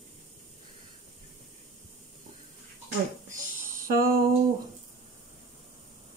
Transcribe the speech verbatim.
like so.